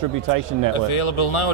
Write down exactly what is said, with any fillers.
Distribution network. Available now.